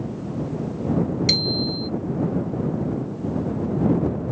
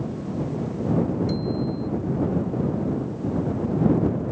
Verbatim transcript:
(no speech)